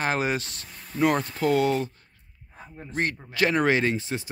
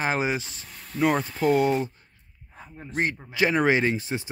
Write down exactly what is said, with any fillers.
Alice, North Pole, regenerating system.